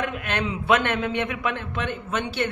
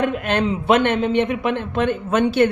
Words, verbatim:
M one M M या फिर पर वन के